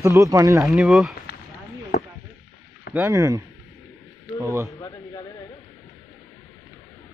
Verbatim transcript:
तो लोड पानी हान्ने भयो दामी हो नि अब